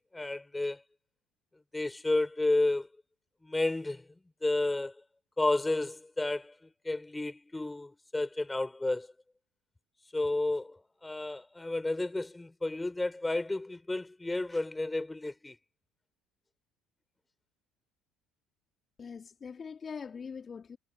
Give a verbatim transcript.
and uh, they should uh, mend the causes that can lead to such an outburst. So, uh, I have another question for you: that why do people fear vulnerability? Yes, definitely, I agree with what you